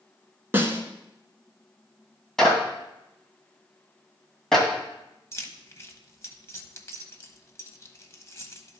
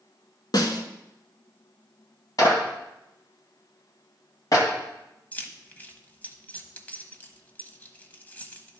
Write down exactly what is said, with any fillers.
(no speech)